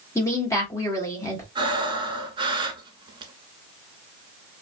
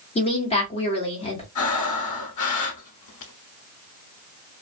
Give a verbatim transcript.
You lean back wearily and